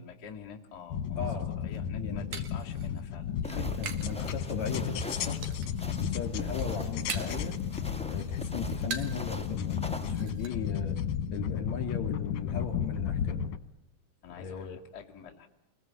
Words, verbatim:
المكان هناك اه مناظر طبيعية هناك ما تطلعش منها فعلا. مناظر طبيعية بتشوفها بسبب الهواء وعوامل حقيقية، تحس إن في فنان هو اللي مش دي المية والهواء هم اللي محتاجين. أنا عايز أقول لك أجمل